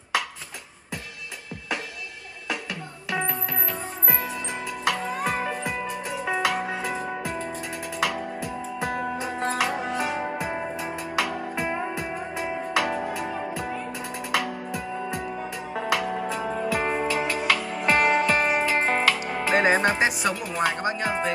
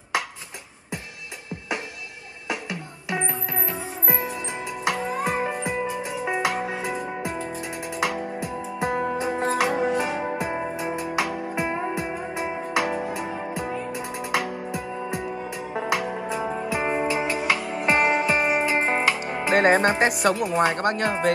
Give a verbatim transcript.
Đây là em đang test sống ở ngoài các bác nhá. Về